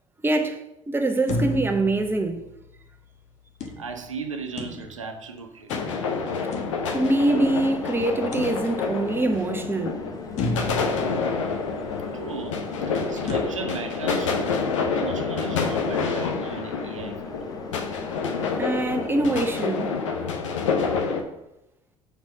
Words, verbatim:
Yet, the results can be amazing. I see the results, it's absolutely. Maybe creativity isn't only emotional. True. Structure matters, but emotional is not better than A I for that. And innovation.